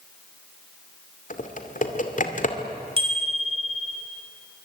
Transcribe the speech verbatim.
(no speech)